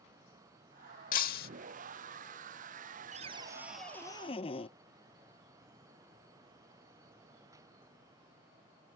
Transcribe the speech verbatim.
(no speech)